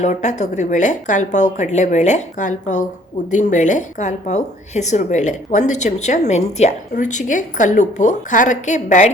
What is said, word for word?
ಲೋಟ ತೊಗರಿಬೇಳೆ, ಕಾಲ್ ಪಾವು ಕಡಲೆಬೇಳೆ, ಕಾಲ್ ಪಾವು ಉದ್ದಿನ ಬೇಳೆ, ಕಾಲ್ ಪಾವು ಹೆಸರು ಬೇಳೆ, ಒಂದು ಚಮಚ ಮೆಂತ್ಯ, ರುಚಿಗೆ ಕಲ್ಲುಪ್ಪು, ಖಾರಕ್ಕೆ ಬ್ಯಾಡ್